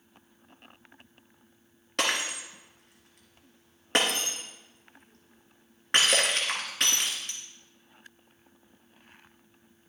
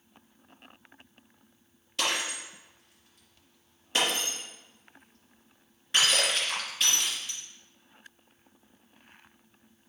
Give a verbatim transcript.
(no speech)